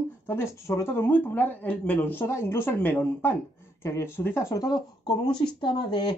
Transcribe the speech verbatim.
Entonces, sobre todo, muy popular el melón soda, incluso el melón pan, que se utiliza sobre todo como un sistema de